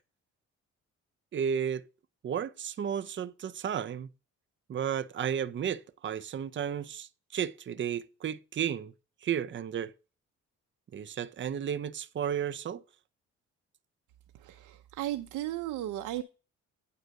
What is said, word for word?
It works most of the time, but I admit I sometimes cheat with a quick game here and there. Do you set any limits for yourself? I do. I